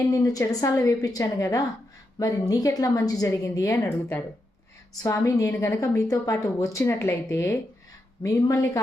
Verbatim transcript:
నేను నిన్ను చెరసాల్లో వేపించాను కదా, మరి నీకెట్లా మంచి జరిగింది అని అడుగుతాడు. స్వామి, నేను గనక మీతో పాటు వచ్చినట్లయితే మిమ్మల్ని